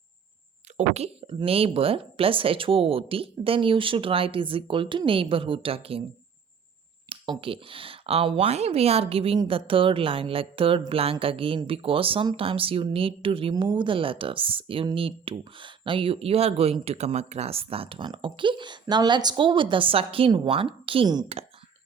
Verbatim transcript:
Okay, neighbor plus H O O T, then you should write is equal to neighborhood again. Okay, uh, why we are giving the third line like third blank again? Because sometimes you need to remove the letters. You need to. Now you, you are going to come across that one. Okay, now let's go with the second one, king.